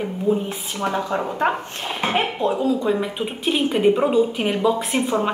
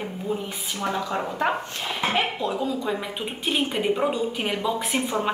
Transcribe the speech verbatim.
è buonissimo alla carota. E poi comunque metto tutti i link dei prodotti nel box informativo